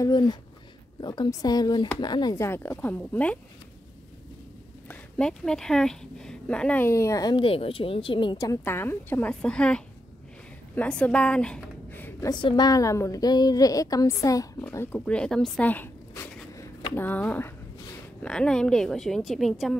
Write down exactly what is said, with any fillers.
luôn này. Lỗ cam xe luôn này. Mã này dài cỡ khoảng một mét. Mét, mét hai. Mã này em để của chị, chị mình một trăm tám mươi cho mã số hai. Mã số ba này. Mã số ba là một cái rễ căm xe, một cái cục rễ căm xe. Đó. Mã này em để của chú anh chị mình trăm